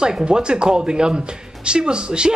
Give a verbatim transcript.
like, what's it called? Um, she was, she